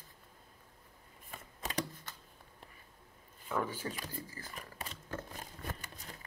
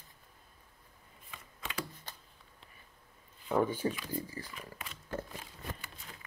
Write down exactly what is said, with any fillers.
I would just take the easiest, man.